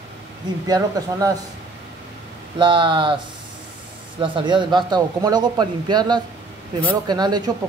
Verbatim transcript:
limpiar lo que son las las las salidas del vástago. ¿Cómo lo hago para limpiarlas? Primero que nada le echo